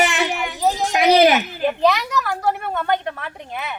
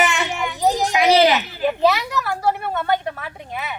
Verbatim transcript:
ஏங்க வந்தோடனே உங்க அம்மா கிட்ட மாட்டுறீங்க?